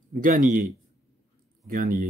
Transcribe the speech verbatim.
gagner, gagner.